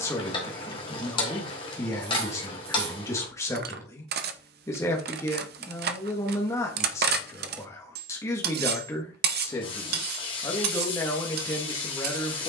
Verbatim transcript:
sort of thing. You know, yeah, it's not just perceptibly. His have to get uh, a little monotonous after a while. Excuse me, doctor, said he. I will go now and attend to some rather important